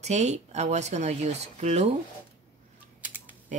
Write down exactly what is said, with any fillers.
tape. I was gonna use glue.